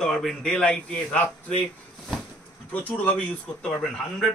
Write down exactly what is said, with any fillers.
করতে পারবেন, ডে লাইটে, রাত্রে প্রচুরভাবে ইউজ করতে পারবেন। হান্ড্রেড